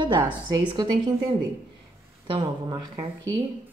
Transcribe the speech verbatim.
pedaços, é isso que eu tenho que entender. Então, ó, vou marcar aqui.